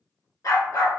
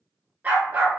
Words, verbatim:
(no speech)